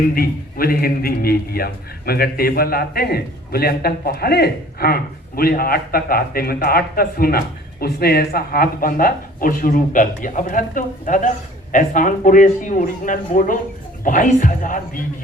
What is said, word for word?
हिंदी, बोले हिंदी मीडियम। मगर टेबल आते हैं, बोले अंकल पढ़े? हाँ। बोले आठ तक आते। मैं आठ का सुना। उसने ऐसा हाथ बांधा और शुरू कर दिया। अब रख दो दादा, एहसान कुरैशी ओरिजिनल बोलो, बाईस हजार वीडियो